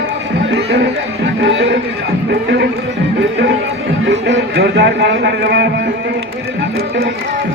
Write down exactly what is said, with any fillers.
जोरदार तालियां